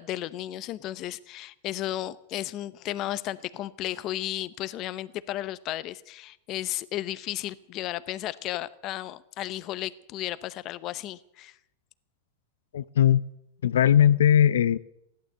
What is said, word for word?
de los niños. Entonces, eso es un tema bastante complejo y pues obviamente para los padres es, es difícil llegar a pensar que a- a- al hijo le pudiera pasar algo así. Ujú. Realmente.